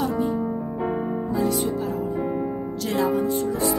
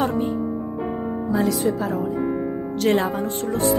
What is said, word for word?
Dormi? Ma le sue parole gelavano sullo stomaco.